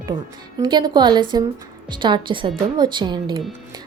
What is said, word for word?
ఇంకెందుకు ఆలస్యం, స్టార్ట్ చేసేద్దాం, వచ్చేయండి.